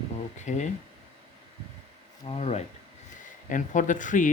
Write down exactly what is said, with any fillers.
Okay, all right. And for the tree